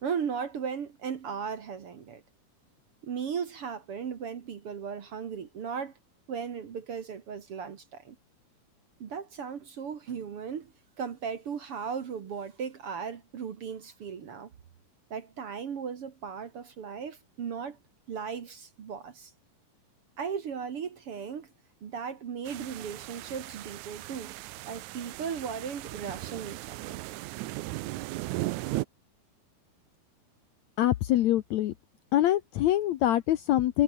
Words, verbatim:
No, not when an hour has ended. Meals happened when people were hungry, not when because it was lunchtime. That sounds so human compared to how robotic our routines feel now. That time was a part of life, not life's boss. I really think that made relationships deeper too. Like people weren't rushing each other. Absolutely. And I think that is something